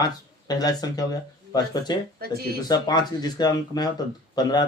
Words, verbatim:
पाँच पहला संख्या हो गया, पाँच पचे पच्चीस, दूसरा पाँच जिसका अंक में हो तो पंद्रह